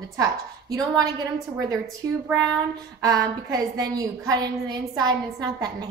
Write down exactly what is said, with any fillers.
the touch. You don't want to get them to where they're too brown um, because then you cut into the inside and it's not that nice.